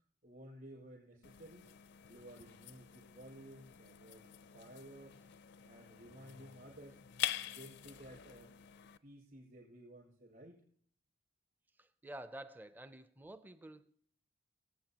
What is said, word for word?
only when necessary. You are limiting volume, avoiding fire, and reminding others gently that uh, peace is everyone's right. Yeah, that's right. And if more people